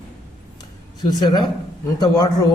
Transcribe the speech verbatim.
చూసారా ఇంత వాటర్